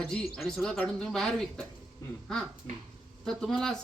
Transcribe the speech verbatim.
भाजी आणि सगळं काढून तुम्ही बाहेर विकताय हा तर तुम्हाला